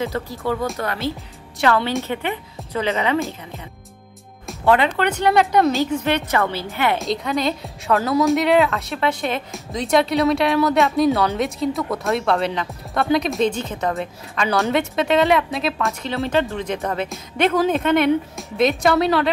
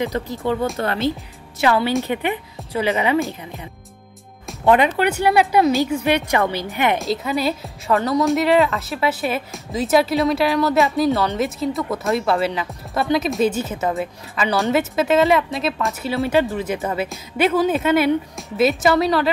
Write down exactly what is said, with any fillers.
তো কি করব, তো আমি চাউমিন খেতে চলে গেলাম এখানে। অর্ডার করেছিলাম একটা মিক্স ভেজ চাউমিন। হ্যাঁ, এখানে স্বর্ণ মন্দিরের আশেপাশে দুই চার কিলোমিটারের মধ্যে আপনি ননভেজ কিন্তু কোথাওই পাবেন না, তো আপনাকে ভেজই খেতে হবে। আর ননভেজ পেতে গেলে আপনাকে পাঁচ কিলোমিটার দূরে যেতে হবে। দেখুন এখানে ভেজ চাউমিন অর্ডার